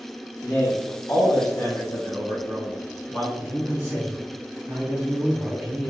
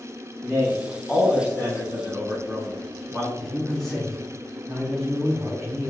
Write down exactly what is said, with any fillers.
Nay, all their standards have been overthrown, while to be consented, neither view nor any